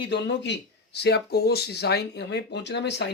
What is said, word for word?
दोनों की से आपको वो साइन हमें पहुंचना में साइन